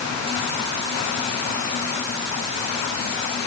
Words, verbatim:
(no speech)